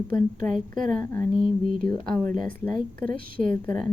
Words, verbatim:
पण ट्राय करा आणि व्हिडिओ आवडल्यास लाईक करा, शेअर करा.